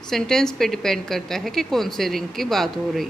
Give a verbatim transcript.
Sentence पे depend करता है कि कौन से रिंग की बात हो रही है।